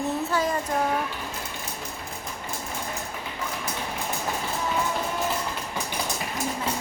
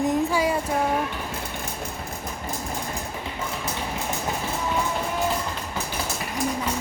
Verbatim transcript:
인사해야죠. 다음에 만나.